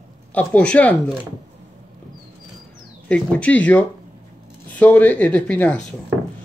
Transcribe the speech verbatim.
apoyando el cuchillo sobre el espinazo.